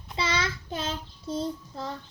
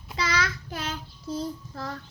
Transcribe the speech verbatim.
Ka, ke, ki, ko.